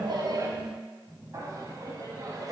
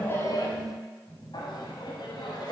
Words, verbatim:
(no speech)